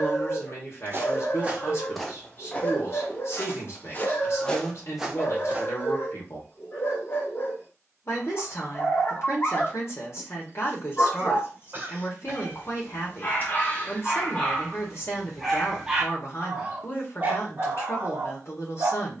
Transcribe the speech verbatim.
Owners and manufacturers built hospitals, schools, savings banks, asylums, and dwellings for their workpeople. By this time, the prince and princess had got a good start and were feeling quite happy, when suddenly they heard the sound of a gallop far behind them. Who would have forgotten to trouble about the little son